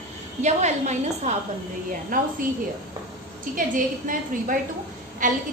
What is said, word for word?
या वो L minus half बन रही है। नाउ सी हियर, ठीक है, जे कितना है थ्री बाई टू, एल